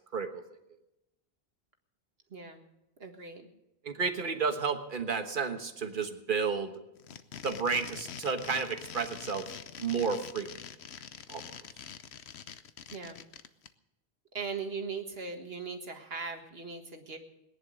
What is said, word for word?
critical thinking. Yeah, agreed. And creativity does help in that sense to just build the brain to, to kind of express itself more freely, almost. Yeah. And you need to you need to have you need to get